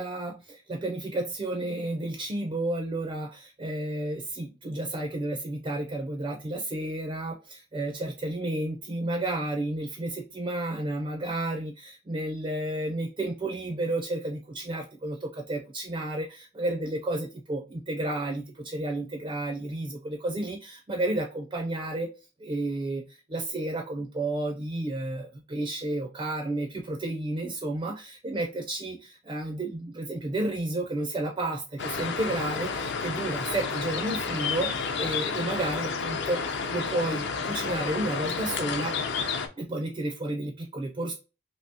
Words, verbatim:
la pianificazione del cibo, allora, ehm, sì, tu già sai che dovresti evitare i carboidrati la sera, ehm, certi alimenti, magari nel fine settimana, magari nel nel tempo libero cerca di cucinarti quando tocca a te cucinare, magari delle cose tipo integrali, tipo cereali integrali, riso, quelle cose lì, magari da accompagnare, ehm, la sera con un po' di, ehm, pesce o carne, più proteine insomma, e metterci, ehm, del per esempio del riso che non sia la pasta e che sia integrale, che dura sette giorni in filo e e magari appunto lo puoi cucinare una volta sola e poi ne tiri fuori delle piccole pors